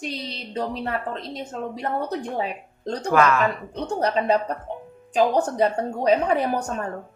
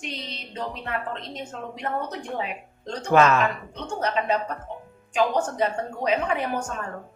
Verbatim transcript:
si dominator ini selalu bilang lu tuh jelek, lu tuh wow. gak akan, lu tuh gak akan dapet cowok seganteng gue. Emang ada yang mau sama lu?